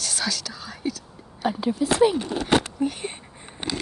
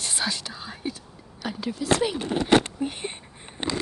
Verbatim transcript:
decided to hide under the swing.